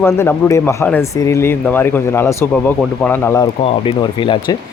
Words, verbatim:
வந்து நம்மளுடைய மகாநதி சீரியல்லையும் இந்த மாதிரி கொஞ்சம் நல்லா சூப்பராக கொண்டு போனால் நல்லாயிருக்கும் அப்படின்னு ஒரு ஃபீல் ஆச்சு.